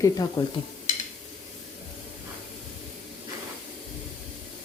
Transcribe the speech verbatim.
ಪೀಠ ಹಾಕೊಳ್ತೀನಿ.